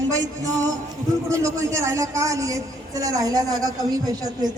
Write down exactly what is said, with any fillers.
मुंबईतनं कुठून कुठून लोक इथे राहायला का आली आहेत, त्याला राहायला जागा कमी पैशात मिळते.